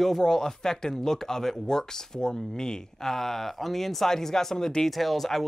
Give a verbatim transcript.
The overall effect and look of it works for me. Uh, on the inside, he's got some of the details I will